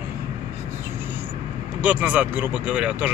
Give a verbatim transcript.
год назад, грубо говоря, тоже